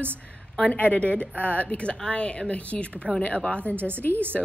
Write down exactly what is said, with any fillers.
unedited uh, because I am a huge proponent of authenticity. So